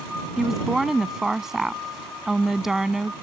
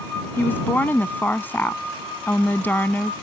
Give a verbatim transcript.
He was born in the far south, on the Darno